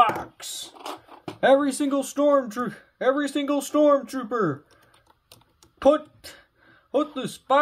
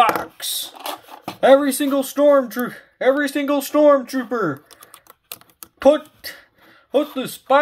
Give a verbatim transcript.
box. Every single stormtrooper, every single stormtrooper, put, put the spy.